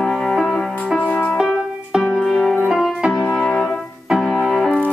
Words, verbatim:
(no speech)